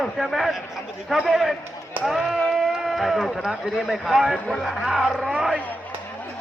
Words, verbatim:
ใช่ไหมเขาบอกเออใครดูชนะทีนี้ไม่ขาดคนละห้าร้อย